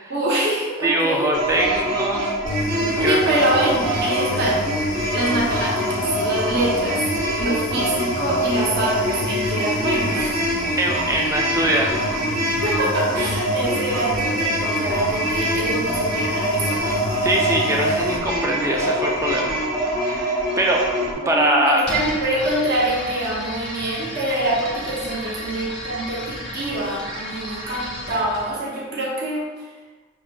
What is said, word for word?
De ojo tengo. Sí, Creo que. pero ven, ahí están las matemáticas, las letras, lo físico y las artes. ¿En qué eras bueno? En, en no estudiar. Ese era el único, pero porque ellos no supieron eso. Sí, sí, creo que es incomprendido, ese fue el problema. Pero, A mí para. también por el contrario me iba muy bien, pero era porque yo siempre fui muy competitiva, a mí me encantaba, o sea, yo creo que